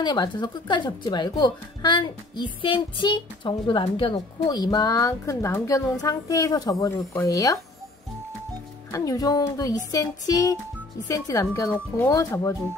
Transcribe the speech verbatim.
에 맞춰서 끝까지 접지 말고 한 이 센티미터 정도 남겨놓고 이만큼 남겨놓은 상태에서 접어줄 거예요. 한 요 정도 이 센티미터, 이 센티미터 남겨놓고 접어줄게요.